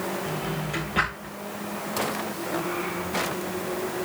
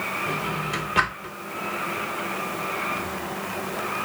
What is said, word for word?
(no speech)